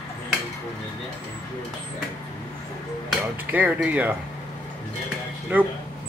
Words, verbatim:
Don't care, do ya? Nope.